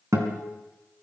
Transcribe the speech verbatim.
(no speech)